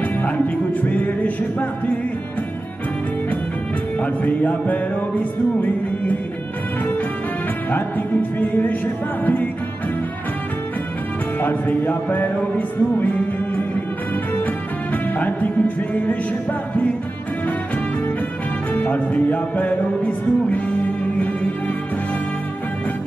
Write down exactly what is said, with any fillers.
Un petit coup de fil et je suis parti. Elle fait appel au bistouri. Un petit coup de fil et je suis parti. Elle fait appel au bistouri. Un petit coup de fil et je suis parti. Elle fait appel au bistouri.